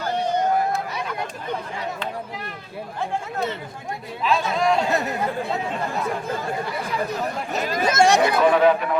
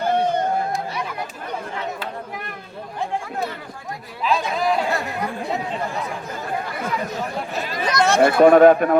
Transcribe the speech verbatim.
কোণারে আছেন